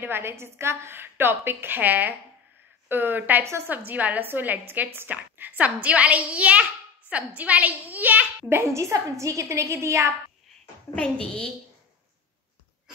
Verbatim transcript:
वाले जिसका टॉपिक है टाइप्स ऑफ सब्जी वाला। So let's get start. सब्जी वाले ये सब्जी वाले ये बहन जी सब्जी कितने की दी आप? बहन जी